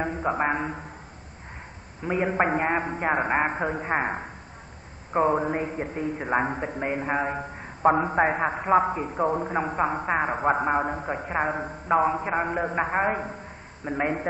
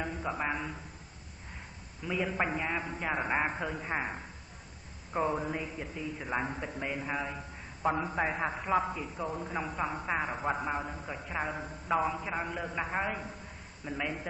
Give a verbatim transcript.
các bạn miền bánh nhà bị cha là đa khơi thả côn này chỉ ti sẽ lăn bịch mền hơi bắn tay hạt lót chỉ côn không song xa rồi vật màu nên có tràn đòn tràn lượng là hơi mình men